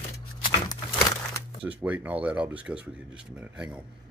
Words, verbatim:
Just wait, and all that I'll discuss with you in just a minute. Hang on.